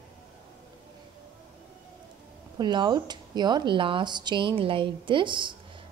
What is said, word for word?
Pull out your last chain like this